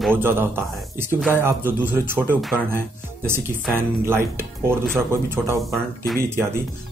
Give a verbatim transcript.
बहुत ज़्यादा होता है। इसकी बजाय आप जो दूसरे छोटे उपकरण हैं जैसे कि फैन, लाइट और दूसरा कोई भी छोटा उपकरण, टीवी इत्यादि,